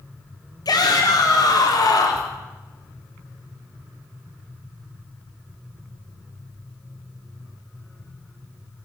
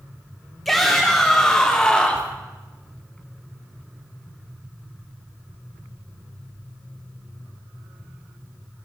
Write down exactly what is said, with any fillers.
Get off!